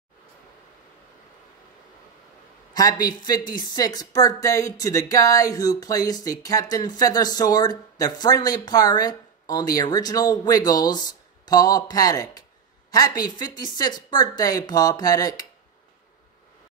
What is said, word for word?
Happy fifty-sixth birthday to the guy who plays the Captain Feathersword, the friendly pirate, on the original Wiggles, Paul Paddock. Happy fifty-sixth birthday, Paul Paddock.